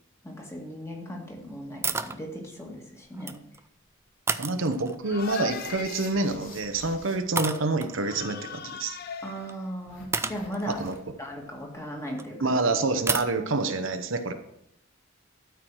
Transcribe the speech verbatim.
なんかそういう人間関係の問題が出てきそうですしね。まあでも僕まだいっかげつめなのでさんかげつの中のいっかげつめって感じです。ああ、じゃあまだあるかわからないというか。まだそうですね、あるかもしれないですねこれ。